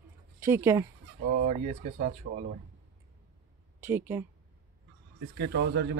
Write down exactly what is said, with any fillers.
ठीक है। और ये इसके साथ शॉल है। ठीक है। इसके ट्राउजर जो